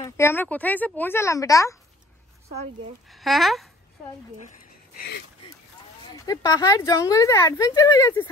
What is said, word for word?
ये আমরা কোথায় এসে পৌঁছালাম বেটা? স্বর্গে। হ্যাঁ স্বর্গে। এই পাহাড় জঙ্গলে তো অ্যাডভেঞ্চার হয়ে যাচ্ছে।